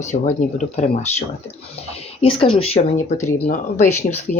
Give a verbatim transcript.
Сьогодні буду перемащувати. І скажу, що мені потрібно. Вишню в своєму